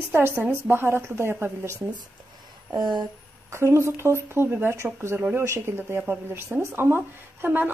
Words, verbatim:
İsterseniz baharatlı da yapabilirsiniz. Kırmızı toz pul biber çok güzel oluyor. O şekilde de yapabilirsiniz. Ama hemen